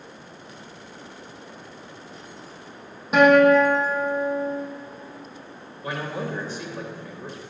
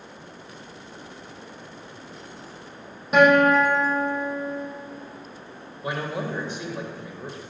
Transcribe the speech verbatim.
Why no wonder, it seemed like a